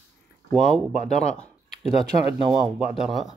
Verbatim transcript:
واو وبعد راء. إذا كان عندنا واو وبعد راء